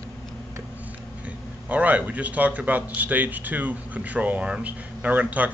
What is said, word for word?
Okay. All right, we just talked about the stage two control arms. Now we're going to talk